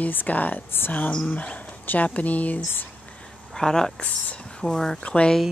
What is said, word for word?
He's got some Japanese products for clay.